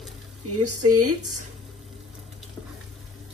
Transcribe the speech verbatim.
You see it?